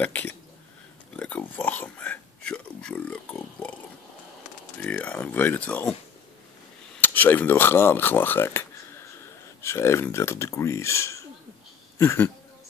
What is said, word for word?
Lekker, lekker warm, hè. Zo, zo lekker warm. Ja, ik weet het wel. zevenendertig graden, gewoon gek. zevenendertig degrees.